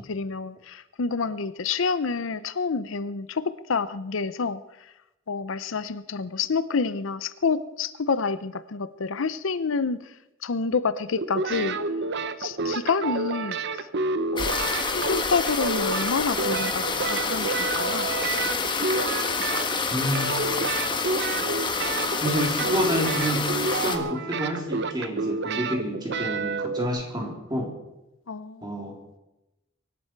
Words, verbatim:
드리면 궁금한 게 이제 수영을 처음 배우는 초급자 단계에서 어, 말씀하신 것처럼 뭐 스노클링이나 스쿠, 스쿠버 다이빙 같은 것들을 할 수 있는 정도가 되기까지 기- 기간이 평균적으로는 얼마나 걸린다고 말씀해 주실까요? 사실 스쿠버는 수영 못해도 할 수 있게 이제 단계들이 있기 때문에 걱정하실 건 없고, 어, 어,